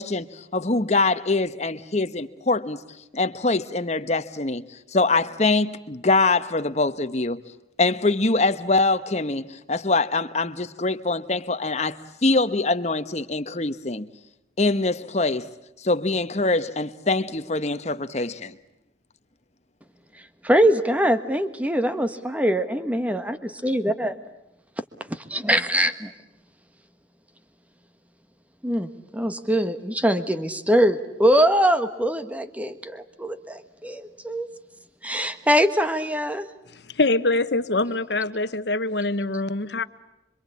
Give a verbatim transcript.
of who God is and his importance and place in their destiny. So I thank God for the both of you. And for you as well, Kimmy. That's why I'm, I'm just grateful and thankful. And I feel the anointing increasing in this place. So be encouraged and thank you for the interpretation. Praise God. Thank you. That was fire. Amen. I received that. Hmm, that was good. You're trying to get me stirred. Whoa, pull it back in, girl. Pull it back in, Jesus. Hey, Tanya. Hey, blessings, woman of God, blessings, everyone in the room. How